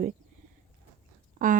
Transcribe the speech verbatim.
আর